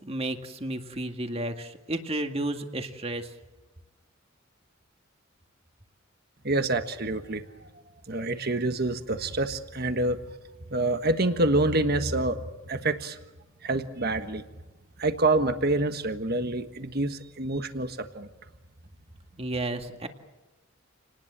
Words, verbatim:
makes me feel relaxed. It reduces stress. Yes, absolutely. Uh, it reduces the stress, and uh, uh, I think loneliness uh, affects health badly. I call my parents regularly. It gives emotional support. Yes,